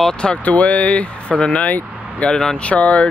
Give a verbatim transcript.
All tucked away for the night. Got it on charge.